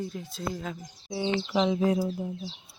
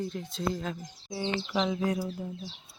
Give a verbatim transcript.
ધીરે જઈ આવી. ગઈકાલ ભેરો દાદા